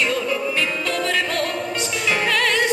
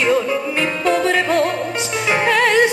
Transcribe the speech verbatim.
Mi pobre voz